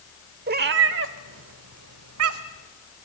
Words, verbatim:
(no speech)